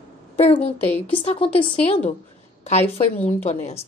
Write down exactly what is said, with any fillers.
Perguntei, o que está acontecendo? Caio foi muito honesto.